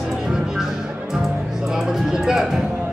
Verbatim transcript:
Salamat sa